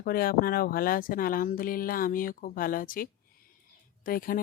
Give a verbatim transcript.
করে আপনারাও ভালো আছেন। আলহামদুলিল্লাহ আমিও খুব ভালো আছি। তো এখানে